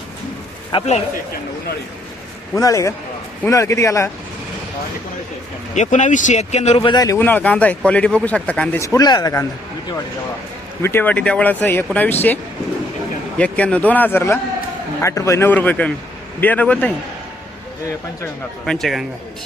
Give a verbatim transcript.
आपलं उन्हाळी उन्हाळी का? उन्हाळ किती गेला? एकोणावीसशे एक्क्याण्णव रुपये झाले. उन्हाळ कांदा आहे. क्वालिटी बघू शकता कांद्याची. कुठला झाला कांदा? विटेवाडी देवळाचा एकोणावीसशे एक्क्याण्णव. दोन हजारला आठ रुपये नऊ रुपये कमी. बियाणं कोणतं आहे? पंचगंगा. पंचगंगा